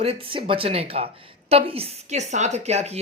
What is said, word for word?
प्रेत से बचने का। तब इसके साथ क्या किया